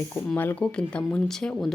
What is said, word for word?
ಮಲಗೋಕ್ಕಿಂತ ಮುಂಚೆ ಒಂದು